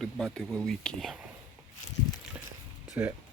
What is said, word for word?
придбати великий. Це